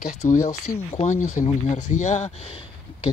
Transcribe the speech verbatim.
que ha estudiado cinco años en la universidad, que